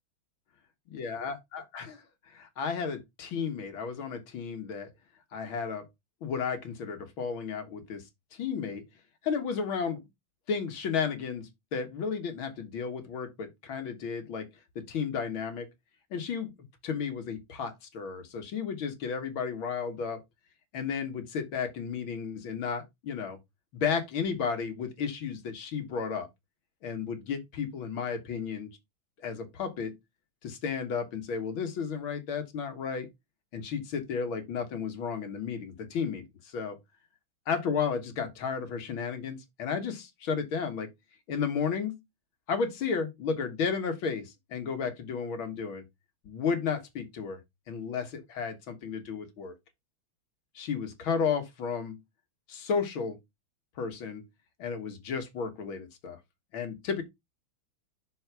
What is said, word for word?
Yeah, I I I had a teammate. I was on a team that I had a what I considered a falling out with this teammate, and it was around things shenanigans that really didn't have to deal with work, but kinda did, like the team dynamic, and she, to me, was a pot stirrer, so she would just get everybody riled up and then would sit back in meetings and not, you know, back anybody with issues that she brought up, and would get people, in my opinion, as a puppet to stand up and say, "Well, this isn't right, that's not right," and she'd sit there like nothing was wrong in the meetings, the team meetings. So after a while, I just got tired of her shenanigans and I just shut it down. Like in the mornings, I would see her, look her dead in her face, and go back to doing what I'm doing. Would not speak to her unless it had something to do with work. She was cut off from social person and it was just work related stuff. And typically,